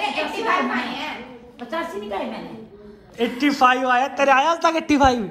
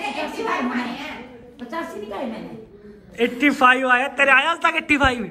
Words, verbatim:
पचासी निकाले मैंने। पचासी आया तेरे आया तक पचासी।